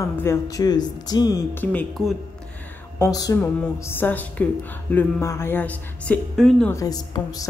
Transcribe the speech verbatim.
vertueuse, digne, qui m'écoute en ce moment, sache que le mariage, c'est une responsabilité.